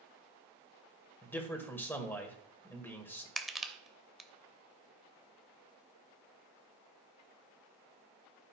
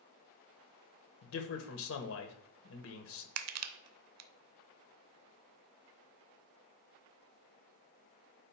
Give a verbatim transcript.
differed from sunlight in being